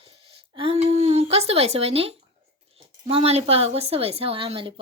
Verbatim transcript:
आम कस्तो भएछ भने ममाले पकाएको कस्तो भएछ हौ आमाले